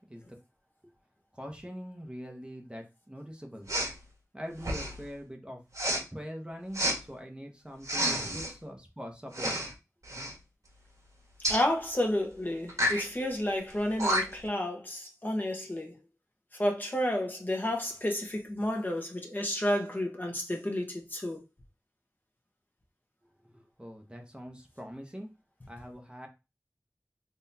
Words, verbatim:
Is the cautioning really that noticeable? I do a fair bit of trail running, so I need something with su- spo- support. Absolutely. It feels like running on clouds, honestly. For trails, they have specific models with extra grip and stability too. Oh, that sounds promising. I have had